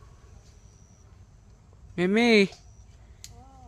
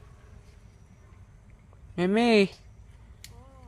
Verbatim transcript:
Mimi.